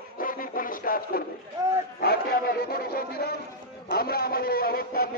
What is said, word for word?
যদি পুলিশ কাজ করবে। আজকে আমরা রেকর্ডেশন দিলাম, আমরা আমাদের এই অবস্থান